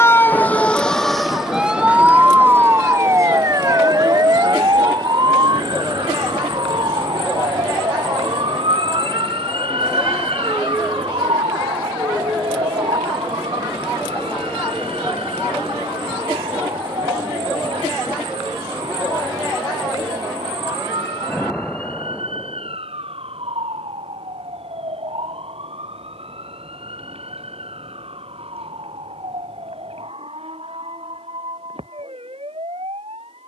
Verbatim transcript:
(no speech)